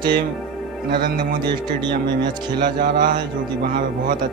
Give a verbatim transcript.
Narendra Modi stadium में match खेला जा रहा है, जो कि वहाँ पे बहुत